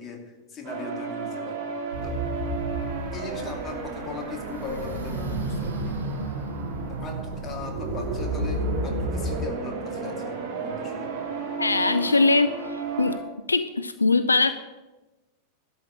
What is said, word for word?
diye senaryo dönüyoruz ya da. Ini sangat Pokemon itu pada kita আপনার বাচ্চা তাহলে আপনার স্মৃতি আপনার কাছে আছে? হ্যাঁ আসলে ঠিক স্কুল পাড়ার